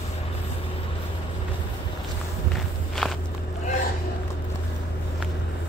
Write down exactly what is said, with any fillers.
(no speech)